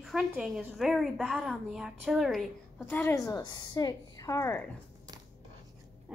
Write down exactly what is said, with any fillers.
Printing is very bad on the artillery, but that is a sick card.